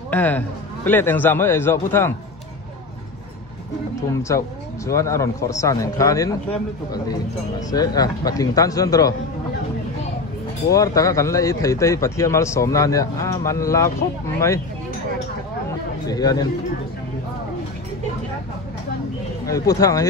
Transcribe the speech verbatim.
Eh, pelit yang sama ya zok putang. Tum cau, cuman aron korsan yang kanin. Se ah paking tan cuman terus. War taka kan lai thai thai pathia mal somna ne ah man la khop mai. Sianin. Ai putang